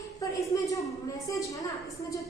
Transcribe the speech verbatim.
पर इसमें जो मैसेज है ना, इसमें जो